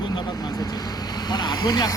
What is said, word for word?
जातात माणसाचे, पण आठवणी